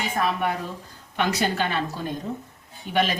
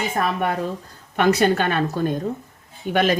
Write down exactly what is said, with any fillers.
sambar function కానీ అనుకునేరు ఇవాళ